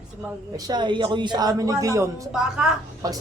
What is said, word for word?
Eh siya, eh, ako yung sa amin ni Gion. Baka? Pag